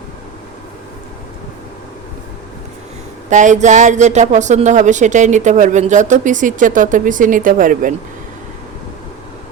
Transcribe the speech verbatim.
তাই যার যেটা পছন্দ হবে সেটাই নিতে পারবেন, যত পিস ইচ্ছে তত পিসই নিতে পারবেন।